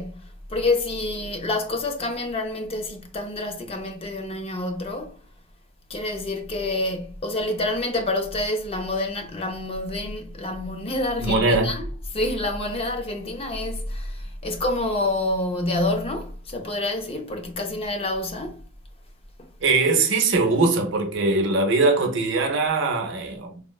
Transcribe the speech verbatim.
Porque si las cosas cambian realmente así tan drásticamente de un año a otro, quiere decir que, o sea, literalmente para ustedes la modena, la moden, la moneda argentina, moneda. sí, la moneda argentina es, es como de adorno, se podría decir, porque casi nadie la usa. Eh, sí se usa porque la vida cotidiana, eh,